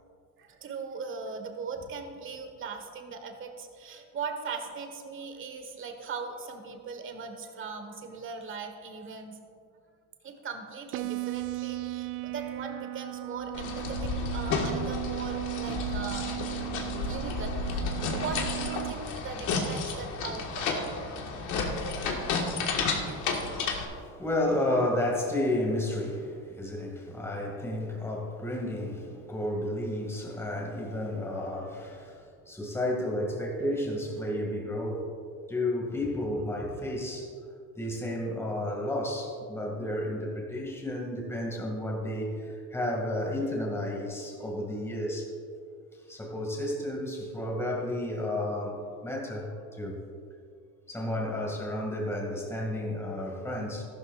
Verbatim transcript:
Through uh, the both can leave lasting the effects. What fascinates me is like how some people emerge from similar life events it completely differently, that one becomes more empathetic, uh, another more like uh, clinical. What do you think that explains that outcome? Well, uh, that's the mystery, isn't it? I think upbringing, core beliefs, and even uh, societal expectations play a big role. Two people might face the same uh, loss, but their interpretation depends on what they have uh, internalized over the years. Support systems probably uh, matter too. Someone uh, surrounded by understanding uh, friends